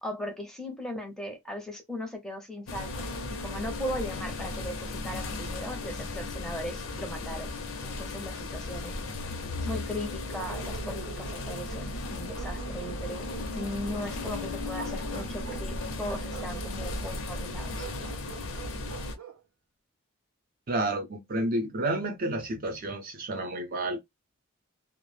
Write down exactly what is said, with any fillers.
o porque simplemente a veces uno se quedó sin saldo y como no pudo llamar para que le depositaran el dinero, los extorsionadores lo mataron. Entonces la situación es muy crítica, las políticas sociales son un desastre en Perú y no es como que se pueda hacer mucho porque todos están como confabulados. Claro, comprendo. Y realmente la situación sí suena muy mal.